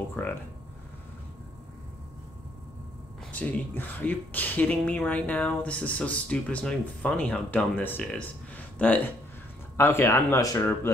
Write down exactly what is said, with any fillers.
Crud. Gee, are you kidding me right now? This is so stupid. It's not even funny how dumb this is. That okay, I'm not sure.